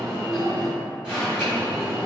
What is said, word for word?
(no speech)